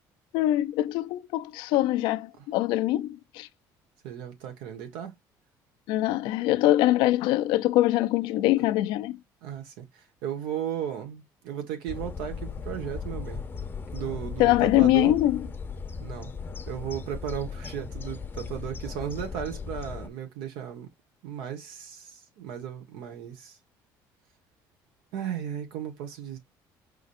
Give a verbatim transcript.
Ai, eu tô com um pouco de sono já. Vamos dormir? Você já tá querendo deitar? Não, eu tô, na verdade, eu tô, eu tô conversando contigo deitada já, né? Ah, sim. Eu vou. Eu vou ter que voltar aqui pro projeto, meu bem. Do, Você do não vai dormir tatuador? ainda? Não. Eu vou preparar o projeto do tatuador aqui, só uns detalhes pra meio que deixar mais. Mais. Mais. Ai, ai, como eu posso dizer?